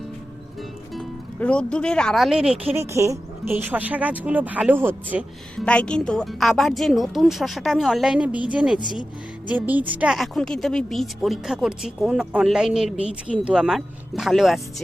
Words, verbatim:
রোদ্দুরের আড়ালে রেখে রেখে এই শশা গাছগুলো ভালো হচ্ছে, তাই কিন্তু আবার যে নতুন শশাটা আমি অনলাইনে বীজ এনেছি, যে বীজটা এখন কিন্তু আমি বীজ পরীক্ষা করছি কোন অনলাইনের বীজ কিন্তু আমার ভালো আসছে।